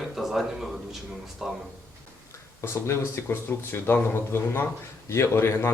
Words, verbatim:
та задніми ведучими мостами. Особливості конструкції даного двигуна є оригінальною